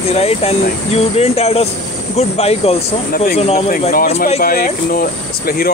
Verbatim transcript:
Right, and right. you didn't add a good bike also. Nothing, it was a normal nothing. bike. Normal bike, bike no Hero